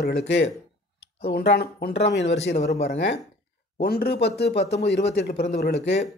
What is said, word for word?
அவர்களுக்கு அது ஒன்றாம் ஒன்றாம் எண் வரிசையில் வரும் பாருங்கள். ஒன்று பத்து பத்தொம்பது இருபத்தி எட்டில் பிறந்தவர்களுக்கு